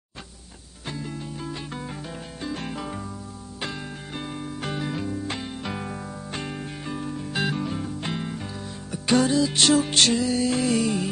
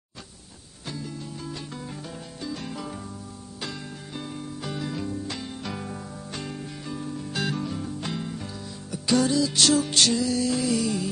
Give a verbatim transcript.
Got a choke chain.